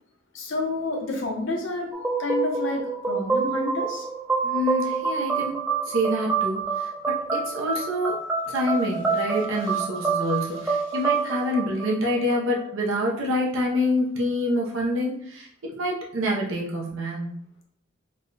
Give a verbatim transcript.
So the founders are kind of like problem hunters. Mm, yeah, I can say that too. But it's also timing, right? And resources also. You might have a brilliant idea, but without the right timing, team, or funding, it might never take off, man.